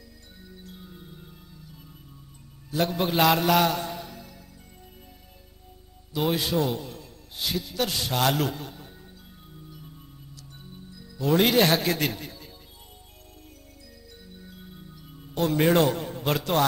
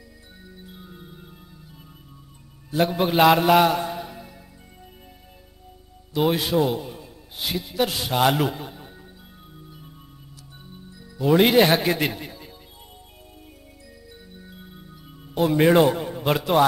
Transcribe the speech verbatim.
लगभग लारला दो सौ छिहत्तर सालू होली रे हके दिन ओ मेड़ो भरतो